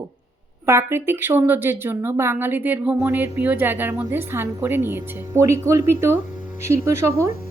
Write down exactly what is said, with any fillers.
প্রাকৃতিক সৌন্দর্যের জন্য বাঙালিদের ভ্রমণের প্রিয় জায়গার মধ্যে স্থান করে নিয়েছে। পরিকল্পিত শিল্প শহর